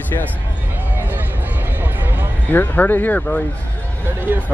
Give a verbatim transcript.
Yes. You heard it here, bro. He's heard it here.